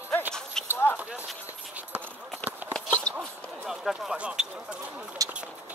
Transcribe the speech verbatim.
Hey,